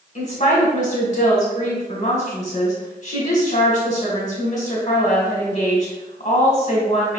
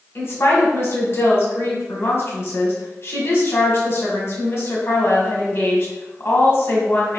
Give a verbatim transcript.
In spite of Mr. Dill's grieved remonstrances, she discharged the servants whom Mr. Carlyle had engaged, all save one.